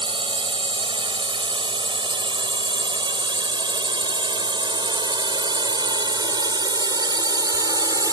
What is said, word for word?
(no speech)